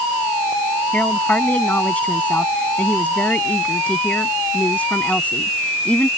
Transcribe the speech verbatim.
Harold hardly acknowledged to himself that he was very eager to hear news from Elsie. Even